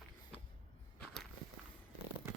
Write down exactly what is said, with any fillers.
(no speech)